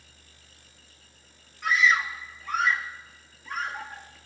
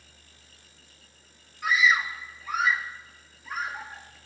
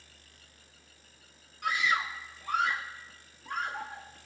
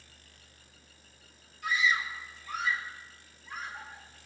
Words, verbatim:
(no speech)